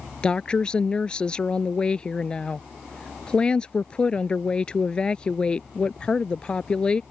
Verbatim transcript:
Doctors and nurses are on the way here now. Plans were put underway to evacuate what part of the population